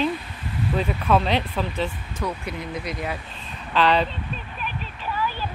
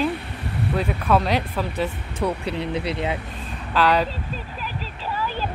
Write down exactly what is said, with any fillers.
with a comet, so I'm just talking in the video. Uh,